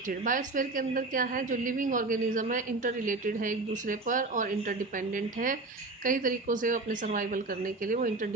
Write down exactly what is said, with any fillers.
Biosphere के अंदर क्या है, जो लिविंग ऑर्गेनिज्म है इंटर रिलेटेड है एक दूसरे पर और इंटरडिपेंडेंट है। कई तरीकों से अपने सर्वाइवल करने के लिए वो इंटर